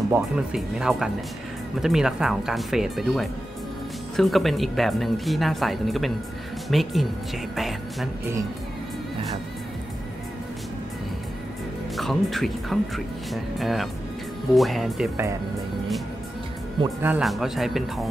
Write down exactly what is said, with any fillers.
บอกที่มันสีไม่เท่ากันเนี่ยมันจะมีลักษณะของการเฟดไปด้วยซึ่งก็เป็นอีกแบบหนึ่งที่น่าใส่ตัวนี้ก็เป็น Make in Japan นั่นเองนะครับ Country Country ใช่ไหม Blue Hand Japan อะไรอย่างนี้หมุดด้านหลังก็ใช้เป็นทอง